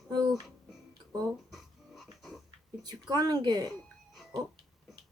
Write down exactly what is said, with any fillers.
아이고, 어? 집 가는 게, 어?